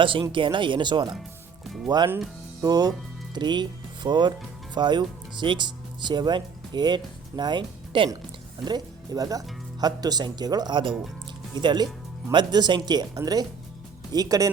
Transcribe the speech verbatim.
Plus ఇంకేనా ఎన్ Sona one two three four five six seven eight nine ten ಅಂದರೆ ಇವಾಗ ಹತ್ತು ಸಂಖ್ಯೆಗಳು ಆದವು. ಇದರಲ್ಲಿ ಮಧ್ಯ ಸಂಖ್ಯೆ ಅಂದರೆ ಈ ಕಡೆ